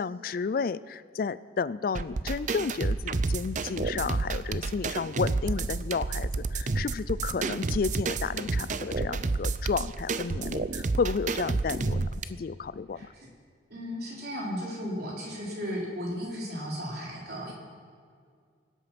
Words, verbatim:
职位，在等到你真正觉得自己经济上还有这个心理上稳定了，但是要孩子是不是就可能接近了大龄产妇的这样一个状态和年龄？会不会有这样的担忧呢？自己有考虑过吗？嗯，是这样的，就是我其实是我一定是想要小孩的，